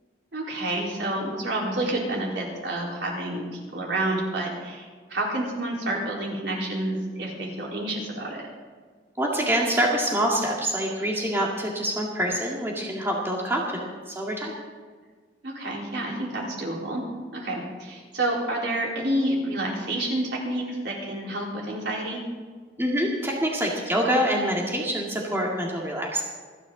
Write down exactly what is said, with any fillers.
Okay, so those are all really good benefits of having people around, but how can someone start building connections if they feel anxious about it? Once again, start with small steps like reaching out to just one person, which can help build confidence over time. Okay, yeah, I think that's doable. Okay, so are there any relaxation techniques that can help with anxiety? hmm Techniques like yoga and meditation support mental relaxation.